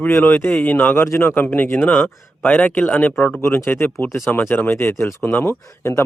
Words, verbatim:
వీడియోలో అయితే ఈ నాగార్జున కంపెనీ కింద పైరాకిల్ అనే ప్రోడక్ట్ గురించి అయితే పూర్తి సమాచారం అయితే తెలుసుకుందాము. ఎంత